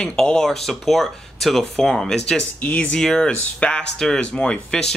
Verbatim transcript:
all our support to the forum. It's just easier, it's faster, it's more efficient.